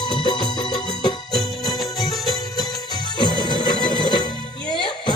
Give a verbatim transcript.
(no speech)